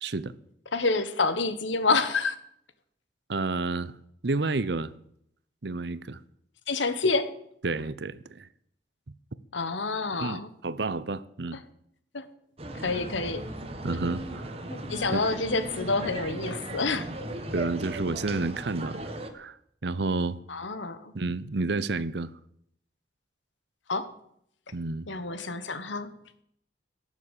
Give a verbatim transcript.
是的。它是扫地机吗？呃，另外一个，另外一个，吸尘器？对对对。嗯，哦，好吧，好吧，嗯可以可以，嗯哼，你想到的这些词都很有意思。对啊，就是我现在能看到的。然后，啊，嗯，你再想一个。好，嗯让我想想哈。